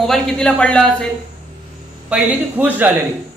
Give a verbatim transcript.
Mobile कितीला पडला असेल? पहिली ती खुश झालेली,